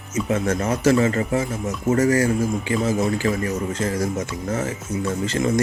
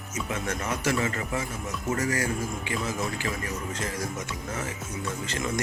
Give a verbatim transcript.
இப்போ அந்த நாற்று நடுறப்ப நம்ம கூடவே இருந்து முக்கியமாக கவனிக்க வேண்டிய ஒரு விஷயம் எதுன்னு பார்த்திங்கன்னா, இந்த மிஷின் வந்து